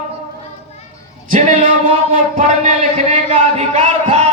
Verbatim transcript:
जिन लोगों को पढ़ने लिखने का अधिकार था